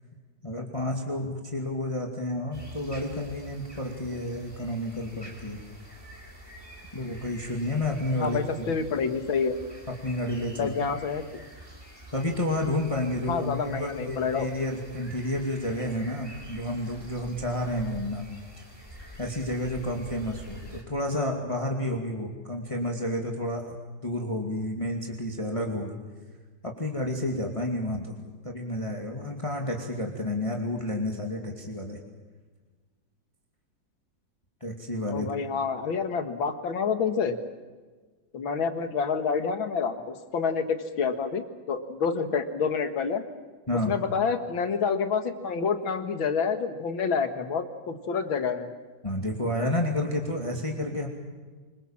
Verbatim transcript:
अगर पाँच लोग छः लोग हो जाते हैं और तो गाड़ी कन्वीनियंट पड़ती है, इकोनॉमिकल पड़ती है, लोगों का इशू नहीं है। मैं अपनी हाँ भाई सस्ते भी पड़ेगी, सही है, अपनी गाड़ी ले चलते यहाँ से है तभी तो वहाँ ढूंढ पाएंगे। हाँ ज़्यादा महंगा नहीं पड़ेगा। इंटीरियर इंटीरियर जो जगह है ना, जो हम लोग जो हम चाह रहे हैं घूमना, ऐसी जगह जो कम फेमस हो, तो थोड़ा सा बाहर भी होगी वो, कम फेमस जगह तो थोड़ा दूर होगी, मेन सिटी से अलग होगी, अपनी गाड़ी से ही जा पाएंगे वहाँ, तो तभी मज़ा आएगा। वहाँ कहाँ टैक्सी करते रहेंगे यार, लूट लेंगे सारे टैक्सी वाले, टैक्सी तो वाले भाई हाँ अरे यार मैं बात करना था तुमसे। तो मैंने अपने ट्रैवल गाइड है ना मेरा, उसको मैंने टेक्स्ट किया था अभी तो दो सेकंड दो मिनट पहले। उसने हाँ बताया नैनीताल के पास एक खंगोट नाम की जगह है जो घूमने लायक है, बहुत खूबसूरत जगह है। हाँ देखो आया ना निकल के, तो ऐसे ही करके